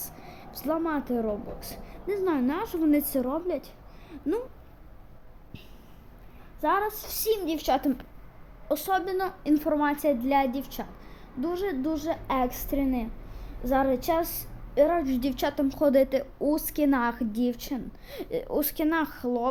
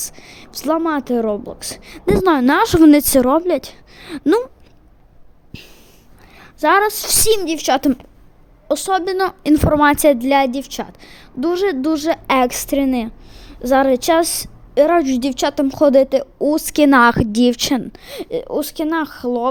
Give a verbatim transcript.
зламати Roblox. Не знаю, на що вони це роблять. Ну, зараз всім дівчатам, особливо інформація для дівчат, дуже-дуже екстрений. Зараз час, раджу дівчатам ходити у скінах дівчин, у скінах хлопців.